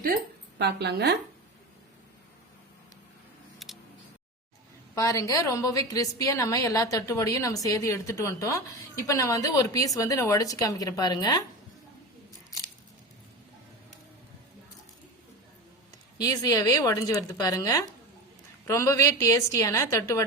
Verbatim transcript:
பார்க்கலாங்க. பாருங்க ரொம்பவே கிறிஸ்பியா நம்ம எல்லா தட்டுவடையும் நம்ம சேர்த்து எடுத்துட்டு வந்துட்டோம். இப்ப நான் வந்து ஒரு பீஸ் வந்து நான் உடைச்சு காமிக்கிறேன் பாருங்க. ஈஸியாவே உடைஞ்சு வருது பாருங்க. ரொம்பவே டேஸ்டியான தட்டுவடை